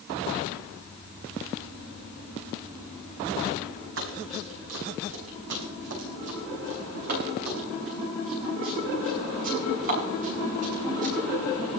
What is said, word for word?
(no speech)